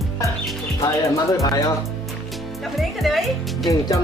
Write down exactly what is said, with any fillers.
พายมาด้วยพายเหรอจำไม่ได้ก็ได้จริงจำ